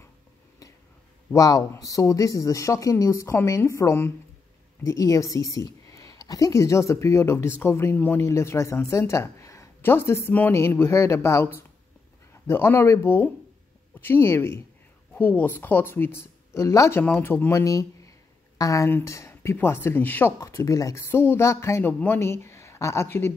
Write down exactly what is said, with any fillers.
Wow. So this is the shocking news coming from the E F C C. I think it's just a period of discovering money left, right, and center. Just this morning, we heard about the Honorable Chinyere, who was caught with a large amount of money, and people are still in shock to be like, so that kind of money are actually